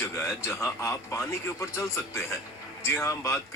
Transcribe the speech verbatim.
जगह जहां आप पानी के ऊपर चल सकते हैं। जी हाँ, हम बात